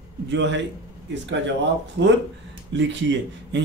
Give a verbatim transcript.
जो है इसका जवाब खुद लिखिए।